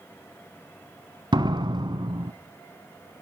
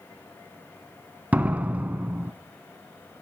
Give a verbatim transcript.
(no speech)